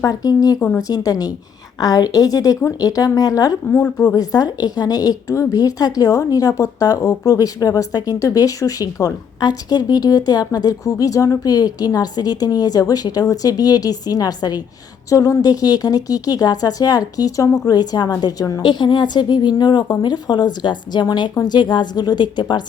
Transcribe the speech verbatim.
Parking নিয়ে কোনো চিন্তা নেই। আর এই যে দেখুন, এটা মেলার মূল প্রবেশদ্বার। এখানে একটু ভিড় থাকলেও নিরাপত্তা ও প্রবেশ ব্যবস্থা কিন্তু বেশ সুশৃঙ্খল। আজকের ভিডিওতে আপনাদের খুবই জনপ্রিয় একটি নার্সারিতে নিয়ে যাব, সেটা হচ্ছে বিএডিসি নার্সারি। চলুন দেখি এখানে কি কি গাছ আছে আর কি চমক রয়েছে আমাদের জন্য। এখানে আছে বিভিন্ন রকমের ফলজ গাছ, যেমন এখন যে গাছগুলো দেখতে পাচ্ছেন